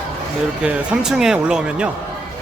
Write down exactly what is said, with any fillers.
이렇게 삼 층에 올라오면요,